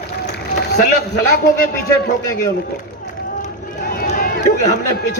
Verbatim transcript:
सलाखों के पीछे ठोकेंगे उनको, क्योंकि हमने पीछे